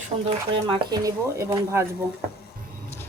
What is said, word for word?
সুন্দর করে মাখিয়ে নেব এবং ভাজবো।